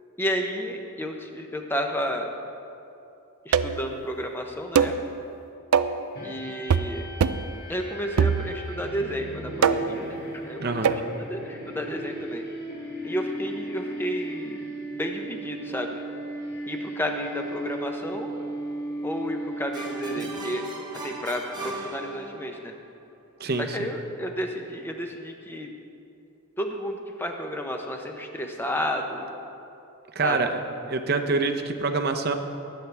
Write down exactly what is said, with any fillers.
E aí eu, eu tava estudando programação na época. E aí eu comecei a estudar desenho, para dar pandemia, né? Eu comecei uhum. a estudar, estudar desenho também. E eu fiquei, eu fiquei bem dividido, sabe? Ir pro caminho da programação ou ir pro caminho do desenho, porque assim, pra profissionalizantemente, né? Sim, Mas sim. aí eu, eu, decidi, eu decidi que todo mundo que faz programação é sempre estressado. Cara, eu tenho a teoria de que programação